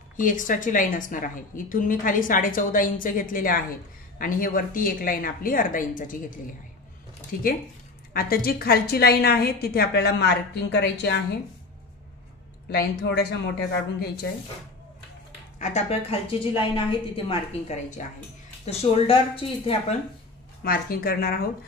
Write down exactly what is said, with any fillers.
ही एक्स्ट्राची line असणार आहे। इथून मी खाली साडे चौदा इंच घेतलेले आहे आणि हे वरती एक लाईन आपली अर्धा इंचाची घेतलेली आहे। ठीक आहे, आता जी खालची लाईन आहे तिथे आपल्याला मार्किंग करायची आहे। लाईन थोड्याशा मोठ्या काढून घ्यायच्या आहे। आता आपल्याला खालची जी लाईन आहे तिथे मार्किंग करायची आहे। तर शोल्डरची इथे आपण मार्किंग करणार आहोत।